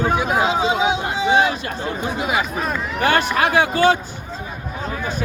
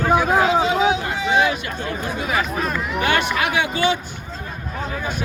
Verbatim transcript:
ايش حاجه يا كوتش؟